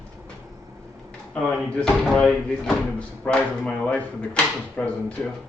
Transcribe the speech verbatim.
Oh, and you just probably did give me the surprise of my life for the Christmas present too.